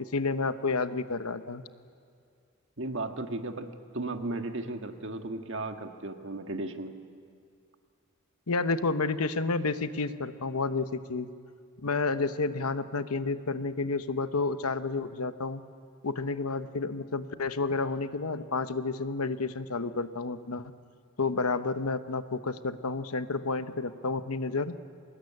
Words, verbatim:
इसीलिए मैं आपको याद भी कर रहा था। नहीं, बात तो ठीक है, पर तुम अब मेडिटेशन करते हो तो तुम क्या करते हो उसमें मेडिटेशन में? यार देखो, मेडिटेशन में बेसिक चीज करता हूँ, बहुत बेसिक चीज। मैं जैसे ध्यान अपना केंद्रित करने के लिए सुबह तो चार बजे उठ जाता हूँ। उठने के बाद फिर मतलब फ्रेश वगैरह होने के बाद पाँच बजे से मैं मेडिटेशन चालू करता हूँ अपना। तो बराबर मैं अपना फोकस करता हूँ, सेंटर पॉइंट पे रखता हूँ अपनी नज़र।